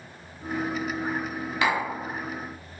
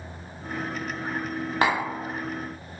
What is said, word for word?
(no speech)